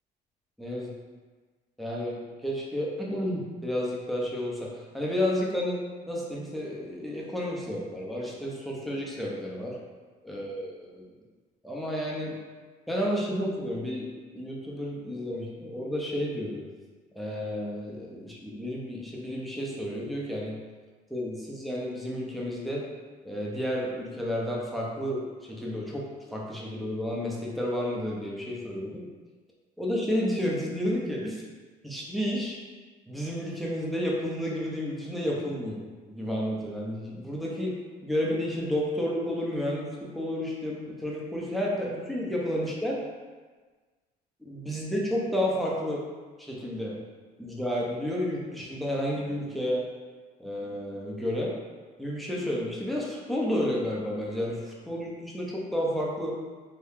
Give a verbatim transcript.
Ne yazık. Yani keşke birazcık daha şey olsa. Hani birazcık hani nasıl diyeyim işte e ekonomik sebepler var, işte sosyolojik sebepleri var. Eee, ama yani ben ama şeyi hatırlıyorum, bir YouTuber izlemiştim. Orada şey diyordu. Eee, ş biri bir işte biri bir şey soruyor. Diyor ki hani işte siz yani bizim ülkemizde, eee, diğer ülkelerden farklı şekilde, çok farklı şekilde uygulanan meslekler var mıdır diye bir şey soruyordu. O da şey diyor, diyordu ki hiçbir iş bizim ülkemizde yapıldığı gibi de yurt dışında yapılmıyor gibi anlatıyor. Yani buradaki görebildiği işte doktorluk olur, mühendislik olur, işte trafik polisi her bütün yapılan işler bizde çok daha farklı şekilde icra ediliyor. Yurt dışında herhangi bir ülkeye, eee, göre gibi bir şey söylemişti. Biraz futbol da öyle galiba bence. Yani futbol yurt dışında çok daha farklı